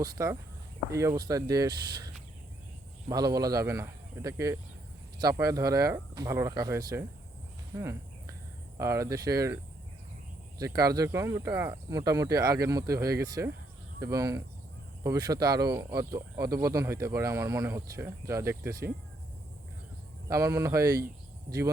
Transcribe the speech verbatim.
অবস্থা, এই অবস্থায় দেশ ভালো বলা যাবে না, এটাকে চাপায় ধরে ভালো রাখা হয়েছে। হুম আর দেশের যে কার্যক্রম ওটা মোটামুটি আগের মতোই হয়ে গেছে এবং ভবিষ্যতে আরও অধঃপতন হইতে পারে আমার মনে হচ্ছে, যা দেখতেছি। আমার মনে হয় এই জীবন